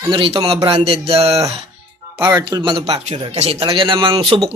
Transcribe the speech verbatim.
ano rito, mga branded uh, power tool manufacturer. Kasi talaga namang subok